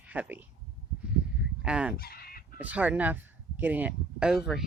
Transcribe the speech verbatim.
heavy. Um, it's hard enough getting it over